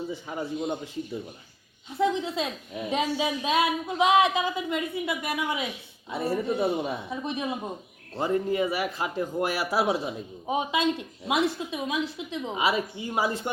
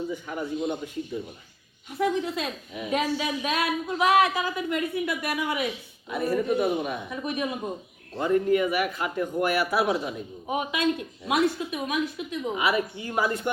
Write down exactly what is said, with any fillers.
যে সারা জীবন আপনি সিদ্ধ হইব না হাসা কইতেছেন দেন দেন দেন মুকুল ভাই তাড়াতাড়ি মেডিসিনটা দেন আমারে আরে হেলে তো দাও না তাহলে কই দিও না ঘরে নিয়ে যায় খাটে খোয়া তারপরে জানাইবো ও তাই নাকি মালিশ করতে হবে মালিশ করতে হবে আরে কি মালিশ